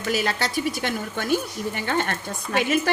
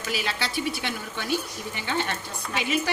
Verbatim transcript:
ఇలా కచ్చి పిచ్చిగా నూరుకొని ఈ విధంగా యాడ్ చేస్తున్నాను.